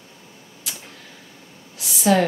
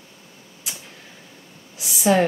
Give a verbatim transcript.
So